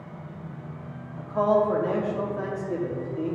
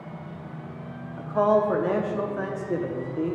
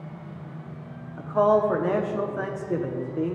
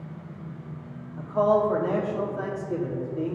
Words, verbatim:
A call for national thanksgiving is being